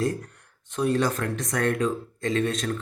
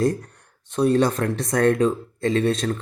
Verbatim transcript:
so ఇలా front side elevation